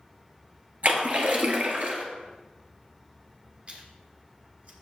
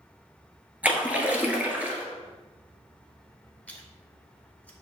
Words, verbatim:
(no speech)